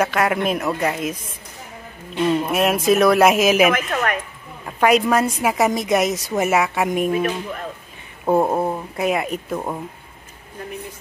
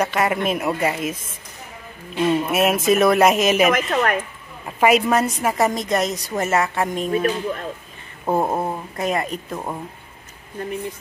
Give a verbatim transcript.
Carmen, oh guys. Mm, ngayon si Lola Helen. Five months na kami guys, wala kaming... We don't go out. Oo, kaya ito oh. Namimiss